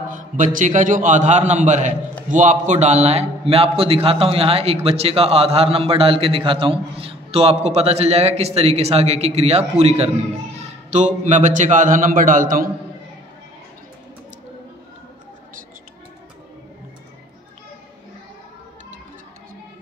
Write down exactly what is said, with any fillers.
बच्चे का जो आधार नंबर है वो आपको डालना है। मैं आपको दिखाता हूँ, यहाँ एक बच्चे का आधार नंबर डाल के दिखाता हूँ, तो आपको पता चल जाएगा किस तरीके से आगे की क्रिया पूरी करनी है। तो मैं बच्चे का आधार नंबर डालता हूँ।